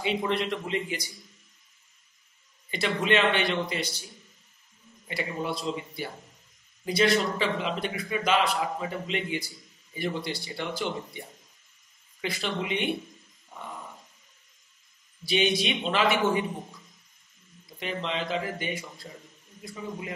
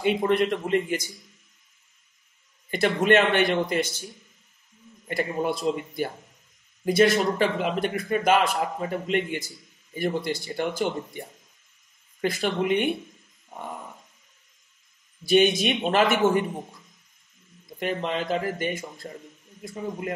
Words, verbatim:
এই পরিচয়টা ভুলে গিয়েছি, এটা ভুলে আমরা এই জগতে এসেছি, এটাকে বলা হচ্ছে অবিদ্যা। নিজের স্বরূপটা আমি তো কৃষ্ণের দাস, আত্মা, এটা ভুলে গিয়েছি, এই জগতে এসেছি, এটা হচ্ছে অবিদ্যা। কৃষ্ণ বলি যে জীব অনাদি বহির্মুখ, মায়াতারে দেশ সংসার, কৃষ্ণকে ভুলে